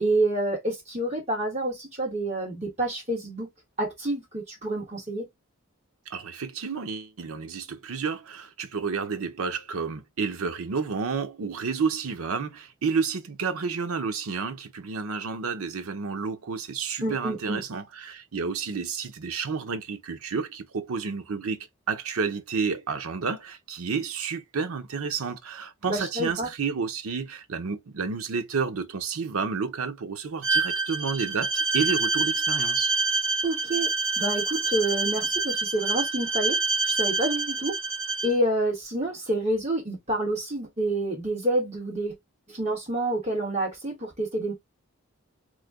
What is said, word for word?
Et heu, est-ce qu'il y aurait par hasard aussi, tu vois, des, heu, des pages Facebook actives que tu pourrais me conseiller? Alors effectivement, i il en existe plusieurs. Tu peux regarder des pages comme Éleveurs innovants ou Réseau Civam et le site Gab Régional aussi, hein, qui publie un agenda des événements locaux, c'est Mmh, super mmh mh. intéressant. Il y a aussi les sites des chambres d'agriculture qui proposent une rubrique Actualité Agenda qui est super intéressante. Bah, Pense je à t'y savais pas. inscrire aussi, la, nou- la newsletter de ton Civam local pour recevoir directement les dates et les retours d'expérience. OK. Bah, écoute, heu, merci parce que c'est vraiment ce qu'il me fallait. Je savais pas du tout et heu, sinon ces réseaux, ils parlent aussi des des aides ou des financements auxquels on a accès pour tester des